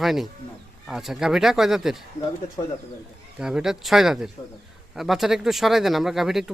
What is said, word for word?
হয়নি? আচ্ছা, গাভীটা কয় দাঁতের? গাভীটা ছয় দাঁতের। গাভীটা ছয় দাঁতের। বাচ্চাটা একটু সরাই দেন, আমরা গাভীটা একটু